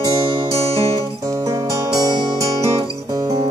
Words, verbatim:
(no speech)